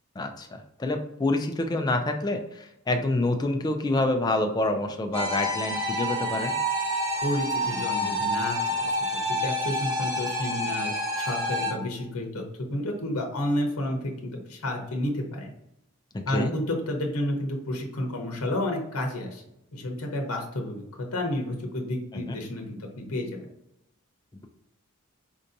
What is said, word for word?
আচ্ছা। তাহলে পরিচিত কেউ না থাকলে একদম নতুন কেউ কিভাবে ভালো পরামর্শ বা গাইডলাইন খুঁজে পেতে পারেন? পরিচিত জন যদি না থাকে সেক্ষেত্রে ব্যবসা সংক্রান্ত সেমিনার, সরকারি বা বেসরকারি তথ্যকেন্দ্র কিংবা অনলাইন ফোরাম থেকে কিন্তু আপনি সাহায্য নিতে পারেন। আর ওকে। উদ্যোক্তাদের জন্য কিন্তু প্রশিক্ষণ কর্মশালাও অনেক কাজে আসে। এসব জায়গায় বাস্তব অভিজ্ঞতা আর নির্ভরযোগ্য দিক হু, হু। নির্দেশনা কিন্তু আপনি পেয়ে যাবেন।